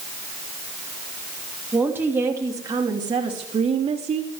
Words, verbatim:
Won't the Yankees come and set us free, Missy?